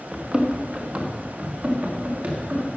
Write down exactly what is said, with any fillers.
(no speech)